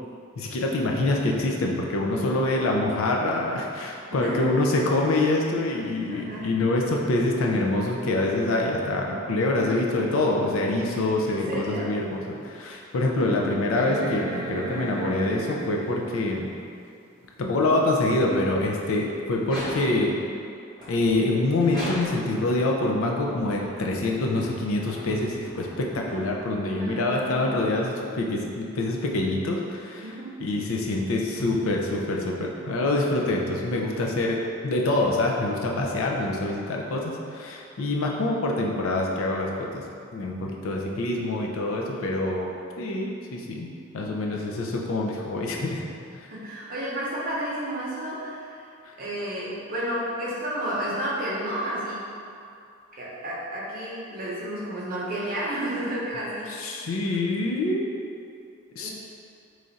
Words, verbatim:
ni siquiera te imaginas que existen, porque uno solo ve la mojarra, que uno se come y esto, y, y no estos peces tan hermosos que a veces hay, hasta culebras, he visto de todo, o sea, erizos, eh, cosas muy hermosas. Por ejemplo, la primera vez que creo que me enamoré de eso fue porque, tampoco lo hago tan seguido, pero este, fue porque eh, en un momento me sentí rodeado por un banco como de trescientos, no sé, quinientos peces, y fue espectacular. Por donde yo miraba estaban rodeados de peces pequeñitos y se siente súper, súper, súper. Lo disfruté, entonces me gusta hacer de todo, ¿sabes? Me gusta pasear, me gusta visitar cosas, y más como por temporadas que hago las cosas, un poquito de ciclismo y todo eso, pero sí, sí, sí, más o menos esos son como mis hobbies. Oye, pero está padrísimo eso. Eh, bueno, es como snorkel, ¿no? Así. Que a- aquí le decimos como snorkelear, snorkel así. Sí. Y,